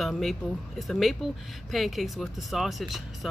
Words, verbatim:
a maple, it's a maple pancakes with the sausage. So